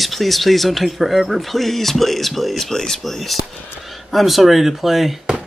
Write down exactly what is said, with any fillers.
Please, please don't take forever. Please, please, please, please, please. I'm so ready to play.